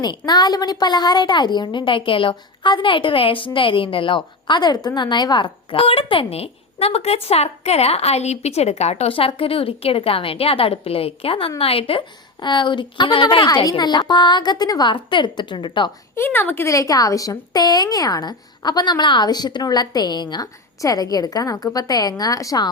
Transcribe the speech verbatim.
നാല് മണി പലഹാരമായിട്ട് അരിയുണ്ടി ഉണ്ടാക്കിയാലോ? അതിനായിട്ട് റേഷൻ്റെ അരി ഉണ്ടല്ലോ, അതെടുത്ത് നന്നായി വറക്കുക. കൂടെ തന്നെ നമുക്ക് ശർക്കര അലിയിപ്പിച്ചെടുക്കാം കേട്ടോ. ശർക്കര ഉരുക്കിയെടുക്കാൻ വേണ്ടി അത് അടുപ്പിൽ വെക്കുക, നന്നായിട്ട് ഉരുക്കി. അരി നല്ല പാകത്തിന് വറുത്തെടുത്തിട്ടുണ്ട് കേട്ടോ. ഇനി നമുക്കിതിലേക്ക് ആവശ്യം തേങ്ങയാണ്. അപ്പം നമ്മൾ ആവശ്യത്തിനുള്ള തേങ്ങ ചിരകിയെടുക്കുക. നമുക്കിപ്പോൾ തേങ്ങ ഷാ